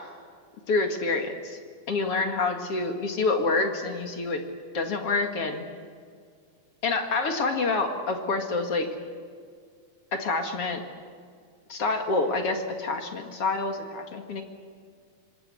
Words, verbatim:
through experience. And you learn how to, you see what works and you see what doesn't work. And and I, I was talking about, of course, those like attachment style, well, I guess attachment styles, attachment meaning